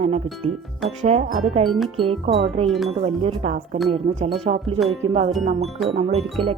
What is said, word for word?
തന്നെ കിട്ടി. പക്ഷേ അത് കഴിഞ്ഞ് കേക്ക് ഓർഡർ ചെയ്യുന്നത് വലിയൊരു ടാസ്ക് തന്നെയായിരുന്നു. ചില ഷോപ്പിൽ ചോദിക്കുമ്പോൾ അവർ നമുക്ക് നമ്മളൊരിക്കലും